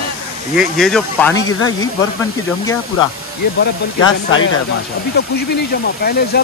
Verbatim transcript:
ये ये जो पानी गिर रहा है यही बर्फ बन के जम गया पूरा। ये बर्फ बन के क्या साइड है माशाल्लाह। अभी तो कुछ भी नहीं जमा, पहले जब